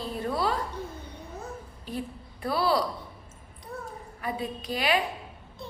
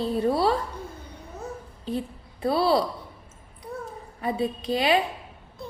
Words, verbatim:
ನೀರು ಇತ್ತು. ಅದಕ್ಕೆ